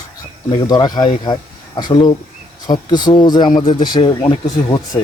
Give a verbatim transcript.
অনেকে ধরা খায় খায়। আসলে সব কিছু যে আমাদের দেশে অনেক কিছু হচ্ছে